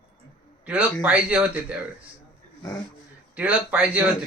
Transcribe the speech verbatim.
टिळक पाहिजे होते त्यावेळेस टिळक पाहिजे होते